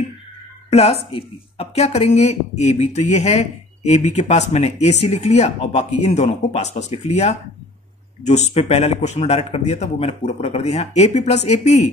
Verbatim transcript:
Plus A P. अब क्या करेंगे, ए बी तो ये है, ए बी के पास मैंने ए सी लिख लिया और बाकी इन दोनों को पास पास लिख लिया। जो उस पे पहले क्वेश्चन में डायरेक्ट कर दिया था वो मैंने पूरा पूरा कर दिया। A P plus A P